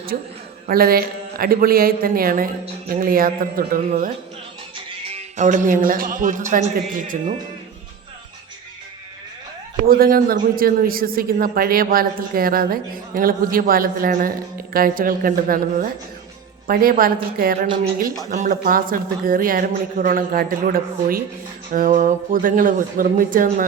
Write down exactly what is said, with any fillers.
വളരെ അടിപൊളിയായി തന്നെയാണ് ഞങ്ങൾ യാത്ര തുടർന്നത്. അവിടുന്ന് ഞങ്ങൾ ഭൂതത്താൻ കെട്ടിൽ ചെന്നു. ഭൂതങ്ങൾ നിർമ്മിച്ചതെന്ന് വിശ്വസിക്കുന്ന പഴയ പാലത്തിൽ കയറാതെ ഞങ്ങൾ പുതിയ പാലത്തിലാണ് കാഴ്ചകൾ കണ്ടു നടന്നത്. പഴയ പാലത്തിൽ കയറണമെങ്കിൽ നമ്മൾ പാസ് എടുത്ത് കയറി അരമണിക്കൂറോളം കാട്ടിലൂടെ പോയി ഭൂതങ്ങൾ നിർമ്മിച്ചതെന്ന്